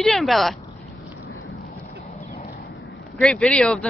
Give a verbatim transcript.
What are you doing, Bella? Great video of them.